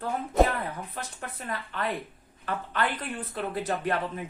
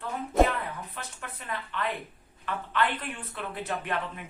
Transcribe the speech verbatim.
तो हम क्या है, हम फर्स्ट पर्सन है आई। आप आई का यूज करोगे जब भी आप अपने